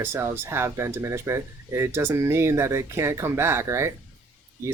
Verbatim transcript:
ourselves have been diminished, but it doesn't mean that it can't come back, right?